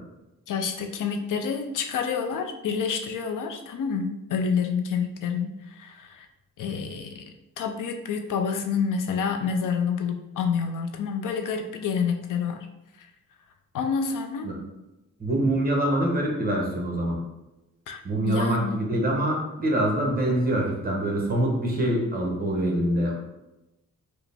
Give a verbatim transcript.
Ya, işte, kemikleri çıkarıyorlar, birleştiriyorlar, tamam mı, ölülerin kemiklerini. Eee, ta büyük büyük babasının mesela mezarını bulup anıyorlar, tamam mı? Böyle garip bir gelenekleri var. Ondan sonra Bu mumyalamanın garip bir versiyonu o zaman. Mumyalamak yani gibi değil ama biraz da benziyor hafiften. Böyle somut bir şey al- oluyor elinde.